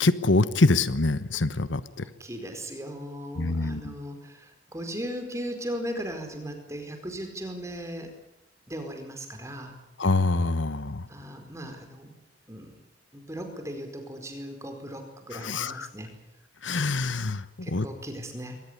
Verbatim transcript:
結構大きいですよね、セントラルパークって。大きいですうよ。あん。の、ごじゅうきゅうちょうめから始まってひゃくじゅっちょうめで終わりますから、ああ。あーまあ、あの、うん、ブロックで言うとごじゅうごブロックぐらいありますね。結構大きいですね。